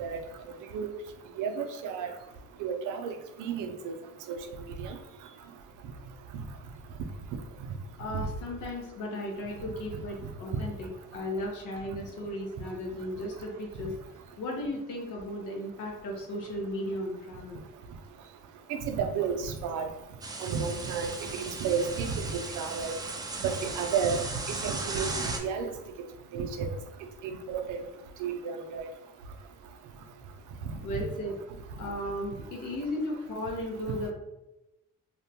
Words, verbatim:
that do you ever share your travel experiences on social media? Uh, sometimes, but I try to keep it authentic. I love sharing the stories rather than just the pictures. What do you think about the impact of social media on travel? It's a double-edged sword. On one hand, it inspires people to travel, but the other, it can create unrealistic expectations. It's important to stay grounded. Well said. Um, it is easy to fall into the